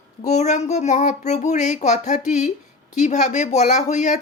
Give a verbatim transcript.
গৌরাঙ্গ মহাপ্রভুর এই কথাটি কিভাবে বলা হইয়াছে